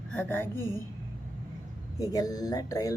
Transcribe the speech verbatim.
ಹಾಗಾಗಿ ಹೀಗೆಲ್ಲ ಟ್ರಯಲ್